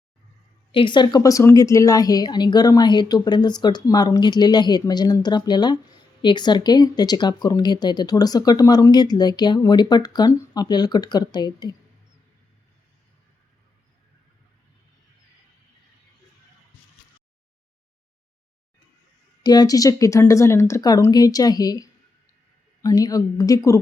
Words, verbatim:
एकसारखं पसरून घेतलेलं आहे आणि गरम आहे तोपर्यंतच कट मारून घेतलेले आहेत, म्हणजे नंतर आपल्याला एकसारखे त्याचे काप करून घेता येते. थोडंसं कट मारून घेतलं की वडी पटकन आपल्याला कट करता येते. तिळाची चक्की थंड झाल्यानंतर काढून घ्यायची आहे आणि अगदी कुरकुरीत